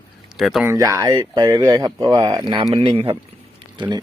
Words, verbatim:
แต่ต้องย้ายไปเรื่อยครับเพราะว่าน้ำมันนิ่งครับตัวนี้